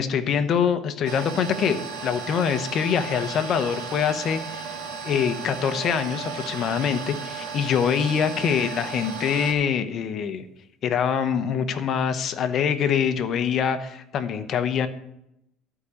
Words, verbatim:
Estoy viendo, estoy dando cuenta que la última vez que viajé a El Salvador fue hace eh, catorce años aproximadamente y yo veía que la gente eh, era mucho más alegre, yo veía también que había